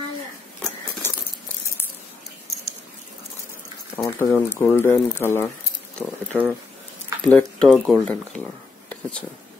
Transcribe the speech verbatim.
আমারটা যেমন golden colour, তো এটার প্লেটটাও গোল্ডেন কালার, ঠিক আছে।